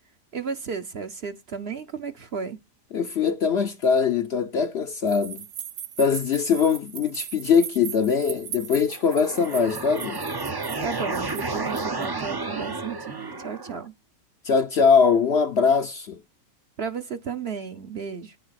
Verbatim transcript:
E você, saiu cedo também? Como é que foi? Eu fui até mais tarde, tô até cansado. Por causa disso, eu vou me despedir aqui, tá bem? Depois a gente conversa mais, tá? Tá bom, depois a gente volta a conversa em dia. Tchau, tchau. Tchau, tchau. Um abraço. Pra você também. Beijo.